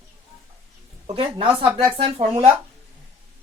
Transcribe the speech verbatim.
Okay, now subtraction formula.